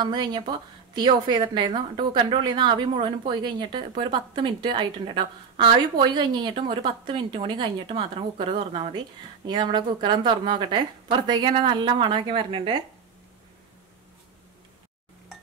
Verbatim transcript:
വന്നു കഴിഞ്ഞപ്പോൾ തീ ഓഫ് ചെയ്തിട്ടുണ്ടായിരുന്നു. എന്നിട്ട് കൺട്രോൾ ചെയ്യുന്ന ആവി മുഴുവനും പോയി കഴിഞ്ഞിട്ട് ഇപ്പോൾ ഒരു പത്ത് മിനിറ്റ് ആയിട്ടുണ്ട് കേട്ടോ. ആവി പോയി കഴിഞ്ഞ് കഴിഞ്ഞിട്ടും ഒരു പത്ത് മിനിറ്റും കൂടി കഴിഞ്ഞിട്ട് മാത്രം കുക്കർ തുറന്നാൽ മതി. ഇനി നമ്മുടെ കുക്കറൊന്ന് തുറന്നു നോക്കട്ടെ. പുറത്തേക്ക് തന്നെ നല്ല മണമൊക്കെ വരുന്നുണ്ട്.